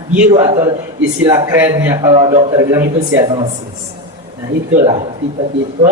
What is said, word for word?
biru atau istilah kerennya kalau dokter bilang itu cyanosis. Nah itulah tipe-tipe